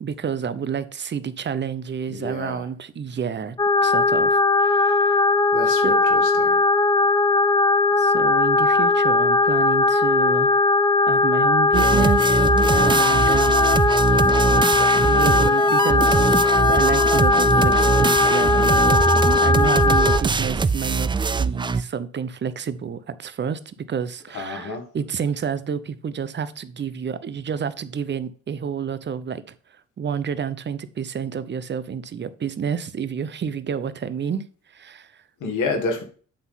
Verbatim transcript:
because I would like to see the challenges Yeah, around, yeah, sort of. that's So, very interesting. so in the future, I'm planning to have my own business and um, be able because I like a lot of flexibility as well. I know having a business might not be something flexible at first because Uh-huh. it seems as though people just have to give you you just have to give in a whole lot of like one hundred twenty percent of yourself into your business if you if you get what I mean. Yeah, definitely.